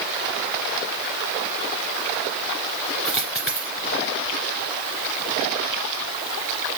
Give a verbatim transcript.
(no speech)